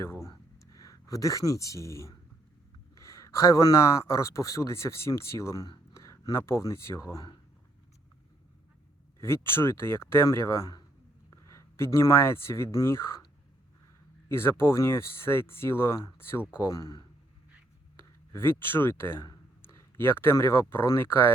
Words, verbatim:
Вдихніть її. Хай вона розповсюдиться всім тілом, наповнить його. Відчуйте, як темрява піднімається від ніг і заповнює все тіло цілком. Відчуйте, як темрява проникає